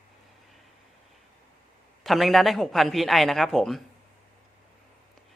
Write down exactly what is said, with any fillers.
ทำแรงดันได้ หกพัน พี เอส ไอ นะครับผม